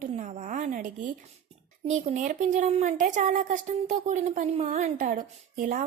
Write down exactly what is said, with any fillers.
నేర్చుకుంటున్నావా అని అడిగి, నీకు నేర్పించడం అంటే చాలా కష్టంతో కూడిన పని మా అంటాడు. ఇలా